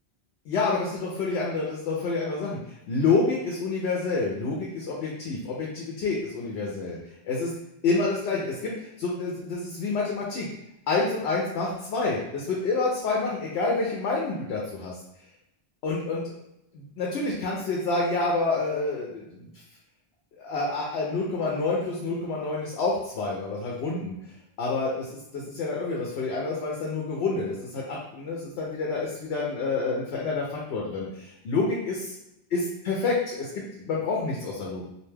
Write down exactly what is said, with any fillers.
Ja, aber das sind doch völlig andere das sind doch völlig andere Sachen. Logik ist universell, Logik ist objektiv, Objektivität ist universell. Es ist immer das Gleiche. Es gibt so das das ist wie Mathematik. eins und eins macht zwei. Es wird immer zwei machen, egal welche Meinung du dazu hast. Und und natürlich kannst du jetzt sagen: „Ja, aber, äh, äh, a a null Komma neun plus null Komma neun ist auch zwei“, weil wir halt runden. Aber das ist das ist ja dann irgendwie was völlig anderes, weil es dann nur gerundet ist. Es ist halt ab ne, es ist dann wieder da ist wieder 'n, äh, 'n verändernder Faktor drin. Logik ist ist perfekt. Es gibt man braucht nichts außer Logik.